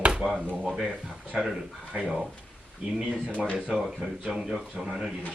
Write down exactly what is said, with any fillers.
농업의 박차를 가하여 인민 생활에서 결정적 전환을 이루고